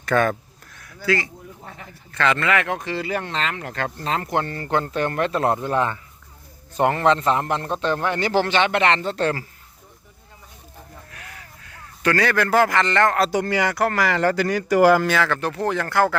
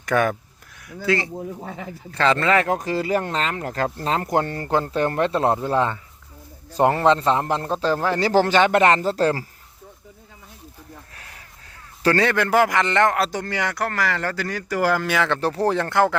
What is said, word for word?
ครับที่ขาดไม่ได้ก็คือเรื่องน้ำหรอครับน้ำควรควรเติมไว้ตลอดเวลาสองวันสามวันก็เติมไว้อันนี้ผมใช้บาดาลก็เติมตัวนี้เป็นพ่อพันธุ์แล้วเอาตัวเมียเข้ามาแล้วทีนี้ตัวเมียกับตัวผู้ยังเข้ากัน